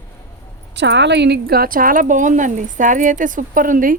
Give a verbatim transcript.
చాలా యూనిక్గా చాలా బాగుందండి. శారీ అయితే సూపర్ ఉంది.